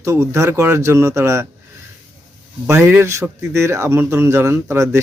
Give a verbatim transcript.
তো উদ্ধার করার জন্য তারা বাইরের শক্তিদের আমন্ত্রণ জানান। তারা